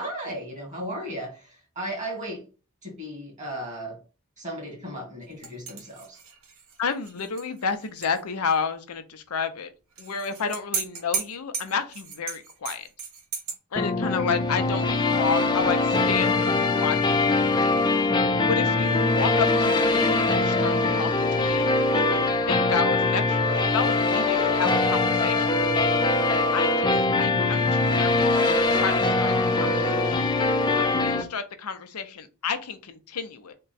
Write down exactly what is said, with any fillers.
"Hi, you know, how are you?" I I wait to be, uh, somebody to come up and introduce themselves. I'm literally that's exactly how I was gonna describe it. Where if I don't really know you, I'm actually very quiet. And it kinda like I don't talk, I like stand and watch you. But if you walk up to me and start talking to me, you would think that was an extrovert. That was me there to have a conversation. I just I I'm too nervous to try to start the conversation. But when you start the conversation, I can continue it.